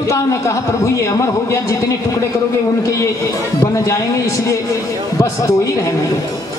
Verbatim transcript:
ने कहा प्रभु ये अमर हो गया, जितने टुकड़े करोगे उनके ये बन जाएंगे, इसलिए बस दो ही रहने दो।